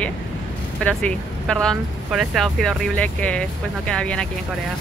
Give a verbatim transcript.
Pero sí, perdón por este outfit horrible que pues no queda bien aquí en Corea.